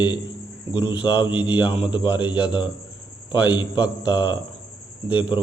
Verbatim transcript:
ਗੁਰੂ ਸਾਹਿਬ ਜੀ ਦੀ ਆਮਦ ਬਾਰੇ ਜਦ ਭਾਈ ਭਗਤਾ ਦੇ